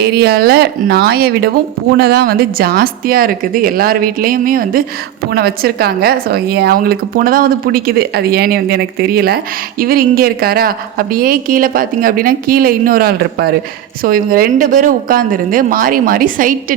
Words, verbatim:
ஏரியாவில் நாயை விடவும் பூனை தான் வந்து ஜாஸ்தியாக இருக்குது. எல்லார் வீட்லேயுமே வந்து பூனை வச்சுருக்காங்க. ஸோ அவங்களுக்கு பூனை தான் வந்து பிடிக்குது. அது ஏன்னு வந்து எனக்கு தெரியல. இவர் இங்கே இருக்காரா, அப்படியே கீழே பார்த்தீங்க அப்படின்னா கீழே இன்னொரு ஆள் இருப்பார். ஸோ இவங்க ரெண்டு பேரும் உட்காந்துருந்து மாறி மாறி சைட்டு